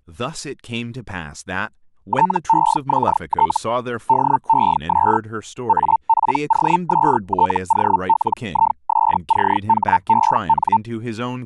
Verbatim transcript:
Thus it came to pass that, when the troops of Malefico saw their former queen and heard her story, they acclaimed the bird boy as their rightful king, and carried him back in triumph into his own